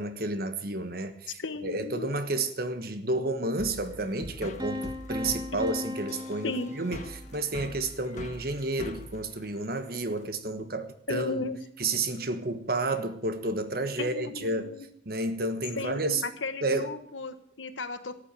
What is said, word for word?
naquele navio, né? Sim. É toda uma questão de, do romance, obviamente, que é o ponto principal, assim, que eles põem no Sim. filme, mas tem a questão do engenheiro que construiu o navio, a questão do capitão Sim. que se sentiu culpado por toda a Sim. tragédia, né? Então tem Sim. várias... Aquele é... grupo que estava